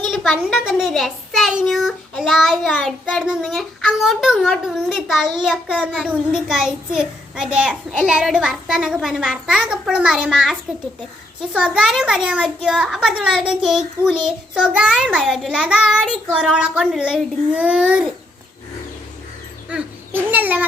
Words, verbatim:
പണ്ടൊക്കെ എന്ത് രസായിരുന്നു. എല്ലാവരും അടുത്തടുന്ന് അങ്ങോട്ടും ഇങ്ങോട്ടും ഉന്തി തള്ളിയൊക്കെ ഉന്തി കഴിച്ച് മറ്റേ എല്ലാവരോടും വർത്താനൊക്കെ പറഞ്ഞു. വർത്താനൊക്കെ എപ്പോഴും പറയാം മാസ്ക് ഇട്ടിട്ട്. പക്ഷെ സ്വകാര്യം പറയാൻ പറ്റുമോ? അപ്പുറത്തുള്ളവർക്ക് കേൾക്കൂലേ? സ്വകാര്യം പറയാൻ പറ്റൂല. അതാണ് ഈ കൊറോണ കൊണ്ടുള്ള ഇടുങ്ങേറ്. പിന്നല്ല